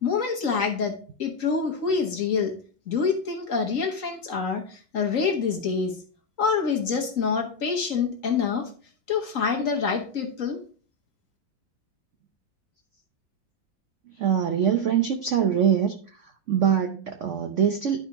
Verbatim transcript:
Moments like that they prove who is real. Do you think uh, real friends are uh, rare these days, or we just not patient enough to find the right people? Uh, real friendships are rare, but uh, they still